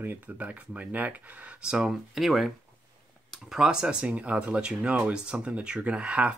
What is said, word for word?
putting it to the back of my neck. So anyway, processing, uh, to let you know, is something that you're going to have